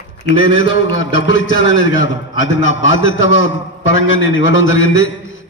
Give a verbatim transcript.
నేనేదో డబ్బులు ఇచ్చాననేది కాదు, అది నా బాధ్యత పరంగా నేను ఇవ్వడం జరిగింది.